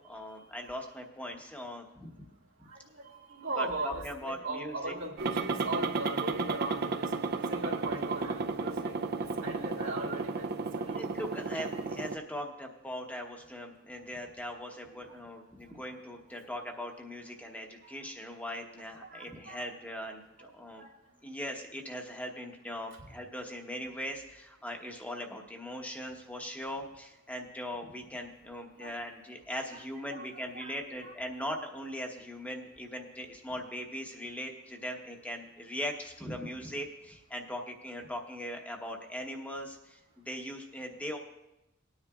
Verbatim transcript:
Um, I lost my points. Uh, but Oh, talking like about our, our music, conclusion is all uh, rotating around this single point only because like it's endless. I already mentioned so. eh, look, as, as I talked about, I was um, and there there was a, what, uh, going to t- talk about the music and education. Why it, uh, it helped, and um, yes, it has helped in uh, helped us in many ways. Uh, it's all about emotions for sure, and uh, we can um, and as a human we can relate it, and not only as a human, even the small babies relate to them. They can react to the music, and talking uh, talking uh, about animals. They use uh, they